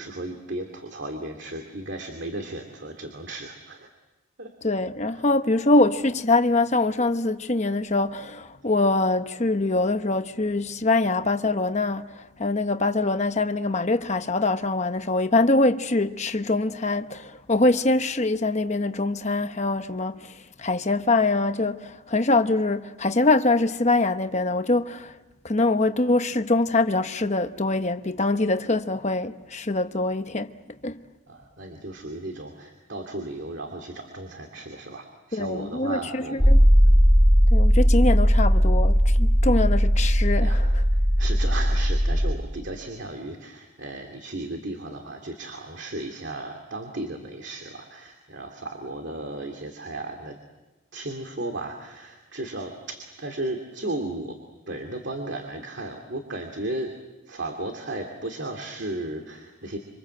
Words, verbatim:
是说一边吐槽一边吃，应该是没得选择，只能吃。对，然后比如说我去其他地方，像我上次去年的时候，我去旅游的时候，去西班牙巴塞罗那，还有那个巴塞罗那下面那个马略卡小岛上玩的时候，我一般都会去吃中餐，我会先试一下那边的中餐，还有什么海鲜饭呀，就很少就是海鲜饭虽然是西班牙那边的，我就可能我会多试中餐，比较试的多一点，比当地的特色会试的多一点。啊，那你就属于那种到处旅游然后去找中餐吃的是吧？对，像我的因为话，其实对我觉得景点都差不多，重要的是吃。是这是，但是我比较倾向于，呃，你去一个地方的话，去尝试一下当地的美食吧。然后法国的一些菜啊，那听说吧，至少，但是就我本人的观感来看，我感觉法国菜不像是那些